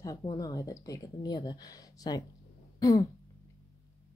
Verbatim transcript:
to have one eye that's bigger than the other. So